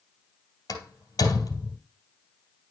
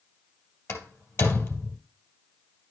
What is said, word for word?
(no speech)